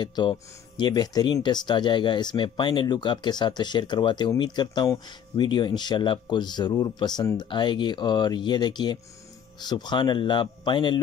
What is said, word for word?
तो ये बेहतरीन टेस्ट आ जाएगा। इसमें फाइनल लुक आपके साथ शेयर करवाते उम्मीद करता हूँ वीडियो इंशाल्लाह आपको ज़रूर पसंद आएगी। और ये देखिए सुब्हान अल्लाह फाइनल